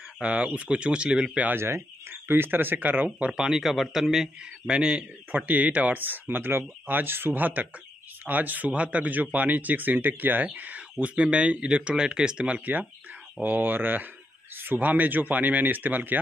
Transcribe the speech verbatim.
उसको चोंच लेवल पे आ जाए। तो इस तरह से कर रहा हूँ। और पानी का बर्तन में मैंने अड़तालीस आवर्स मतलब आज सुबह तक आज सुबह तक जो पानी चिक्स इंटेक किया है उसमें मैं इलेक्ट्रोलाइट का इस्तेमाल किया। और सुबह में जो पानी मैंने इस्तेमाल किया